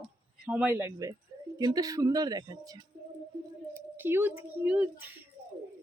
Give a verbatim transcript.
সময় লাগবে, কিন্তু সুন্দর দেখাচ্ছে। Cute cute.